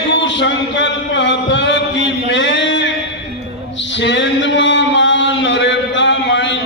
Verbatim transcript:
तू संकल्प હતો कि मैं सेंधवा